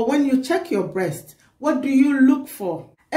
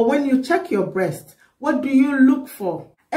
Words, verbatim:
When you check your breast, what do you look for?